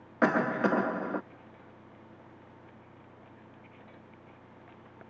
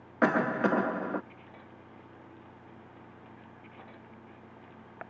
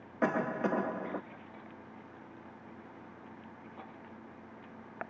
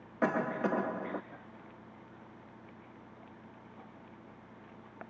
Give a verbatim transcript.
(no speech)